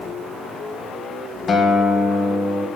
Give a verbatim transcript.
(no speech)